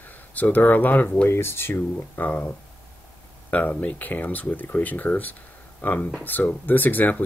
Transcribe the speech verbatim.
So there are a lot of ways to uh, uh, make cams with equation curves. Um, so this example